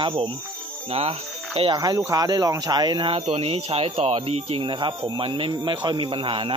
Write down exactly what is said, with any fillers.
ครับผมนะก็อยากให้ลูกค้าได้ลองใช้นะฮะตัวนี้ใช้ต่อดีจริงนะครับผมมันไม่ไม่ค่อยมีปัญหานะ